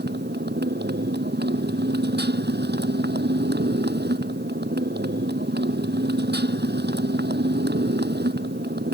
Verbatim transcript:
(no speech)